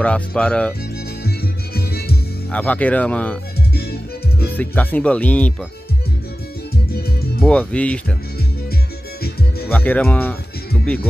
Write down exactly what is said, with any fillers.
abraço para a Vaqueirama do sítio Cacimba Limpa, Boa Vista, Vaqueirama do Bigode.